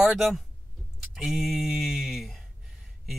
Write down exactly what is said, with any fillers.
E...